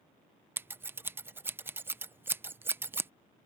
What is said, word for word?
(no speech)